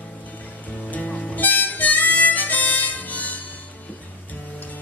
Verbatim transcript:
(no speech)